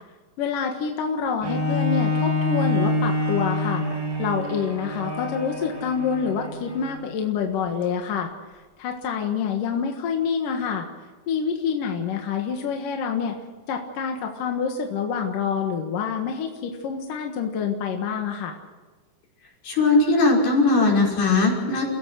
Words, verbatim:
เวลาที่ต้องรอให้เพื่อนเนี่ยทบทวนหรือว่าปรับตัวค่ะเราเองนะคะก็จะรู้สึกกังวลหรือว่าคิดมากไปเองบ่อยๆเลยอะค่ะถ้าใจเนี่ยยังไม่ค่อยนิ่งอะค่ะมีวิธีไหนไหมคะที่ช่วยให้เราเนี่ยจัดการกับความรู้สึกระหว่างรอหรือว่าไม่ให้คิดฟุ้งซ่านจนเกินไปบ้างอะค่ะช่วงที่เราต้องรอนะคะเรา